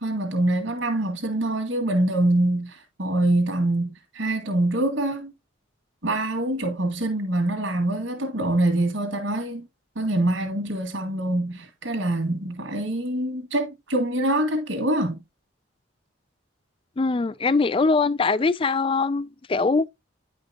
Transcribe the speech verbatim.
Hên mà tuần này có năm học sinh thôi, chứ bình thường hồi tầm hai tuần trước á, ba bốn chục học sinh mà nó làm với cái tốc độ này thì thôi ta nói tới ngày mai cũng chưa xong luôn. Cái là phải check chung với nó các kiểu á. Ừ, em hiểu luôn, tại biết sao không? Kiểu